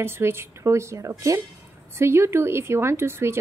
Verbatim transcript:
and switch through here. Okay, so you too, if you want to switch